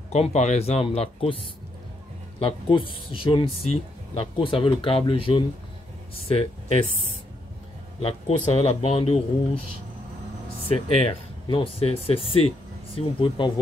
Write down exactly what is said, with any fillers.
Comme par exemple la cosse, la cosse jaune-ci, la cosse avec le câble jaune, c'est S. La cosse avec la bande rouge, c'est R. Non, c'est C. Si vous ne pouvez pas voir.